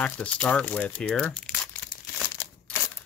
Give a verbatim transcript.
to start with here.